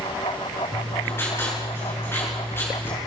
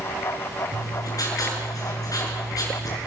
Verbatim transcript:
(no speech)